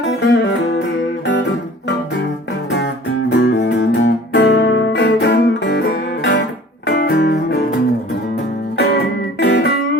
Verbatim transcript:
(no speech)